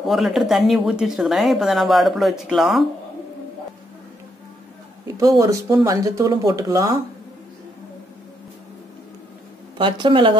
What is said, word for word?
ஒரு லிட்டர் தண்ணி ஊற்றி வச்சுருக்கிறேன். இப்போ அதை நம்ம அடுப்பில் வச்சுக்கலாம். இப்போ ஒரு ஸ்பூன் மஞ்சத்தூளும் போட்டுக்கலாம். பச்சை மிளகாய்